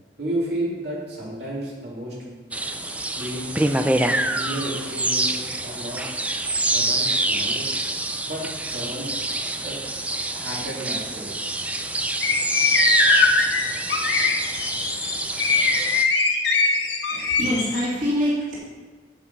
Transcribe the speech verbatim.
Do you feel that sometimes the most meaningful Primavera. real experiences are not the ones planned, but the ones that happen naturally? Yes, I feel like